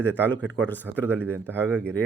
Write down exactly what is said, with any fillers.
ಇದೆ, taluk head quarters ಹತ್ತಿರದಲ್ಲಿದೆ ಅಂತ. ಹಾಗಾಗಿ